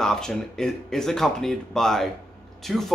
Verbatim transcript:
option is accompanied by two